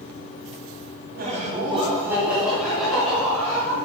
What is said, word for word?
(no speech)